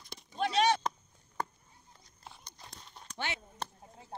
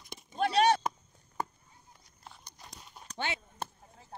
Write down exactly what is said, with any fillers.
What up? What?